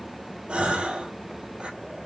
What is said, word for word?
(no speech)